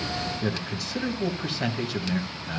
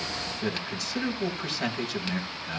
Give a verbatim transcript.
that a considerable percentage of uh,